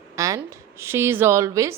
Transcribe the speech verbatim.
and she is always